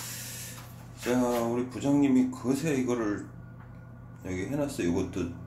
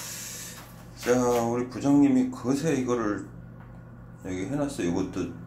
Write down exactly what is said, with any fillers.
자, 우리 부장님이 거세 이거를 여기 해놨어요. 이것도